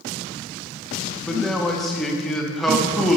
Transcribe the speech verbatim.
But now I see again how cool